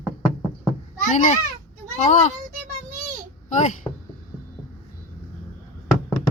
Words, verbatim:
नेले हो ओय